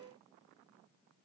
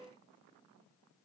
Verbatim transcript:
(no speech)